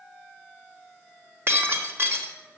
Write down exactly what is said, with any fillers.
(no speech)